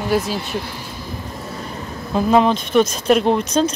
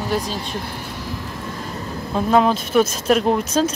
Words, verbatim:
Магазинчик. Вот нам вот в тот торговый центр